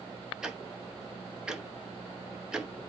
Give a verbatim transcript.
(no speech)